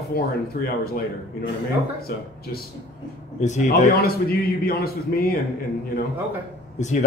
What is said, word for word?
four and three hours later. You know what I mean? Okay. So just, is he? I'll the, be honest with you. You be honest with me, and and you know. Okay. Is he?